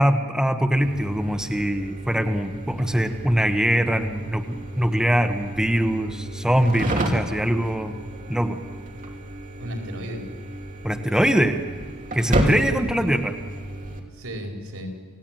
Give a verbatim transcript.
a- apocalíptico, como si fuera como, no sé, una guerra nu- nuclear, un virus, zombies, o sea, así, algo loco. Un asteroide. Un asteroide que se estrella contra la Tierra. Sí, sí.